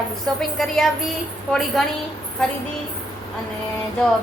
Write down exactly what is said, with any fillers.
shopping કરી આવી થોડી ઘણી ખરીદી અને જો